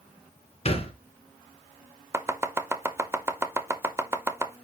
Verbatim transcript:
(no speech)